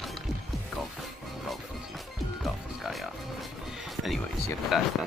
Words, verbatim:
Golf, golf, golf guy off. Anyways, yep, that.